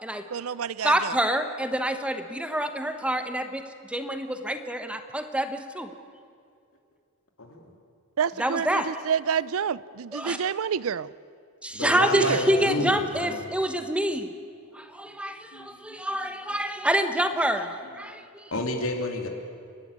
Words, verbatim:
and I so nobody got stopped her, and then I started beating her up in her car, and that bitch J Money was right there, and I punched that bitch too. That's the that was that. Just said got jumped. The, the, the J Money girl. How did she get jumped if it was just me? Only my sister was sweet on her in the car. I didn't jump her. Only J Money girl.